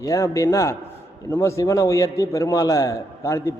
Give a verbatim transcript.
ஏன் அப்படின்னா என்னமோ சிவனை உயர்த்தி பெருமாளை தாழ்த்தி